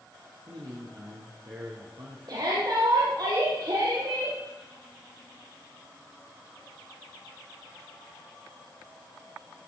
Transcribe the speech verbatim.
Maybe, I barely have fun. Ten dollars? Are you kidding me?